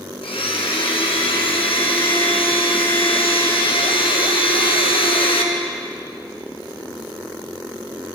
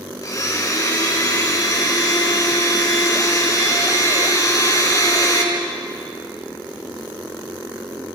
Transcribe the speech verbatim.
(no speech)